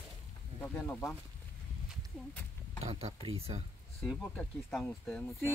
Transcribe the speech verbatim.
¿Por qué nos vamos? Sí. Tanta prisa. Sí, porque aquí están ustedes, muchachos. Sí.